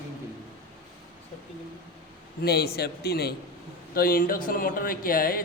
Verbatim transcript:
नहीं, सेफ्टी नहीं। तो इंडक्शन मोटर क्या है,